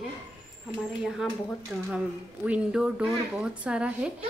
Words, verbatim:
हमारे यहाँ बहुत हम विंडो डोर बहुत सारा है